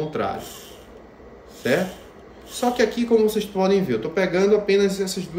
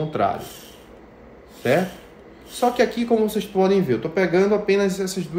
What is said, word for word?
contrário, certo? Só que aqui, como vocês podem ver, eu estou pegando apenas essas duas